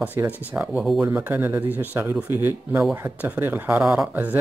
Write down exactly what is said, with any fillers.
فاصلة تسعة، وهو المكان الذي تشتغل فيه مروحة تفريغ الحرارة الزائدة